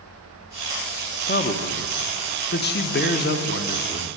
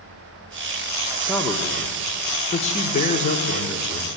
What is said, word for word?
Probably, but she bears up wonderfully.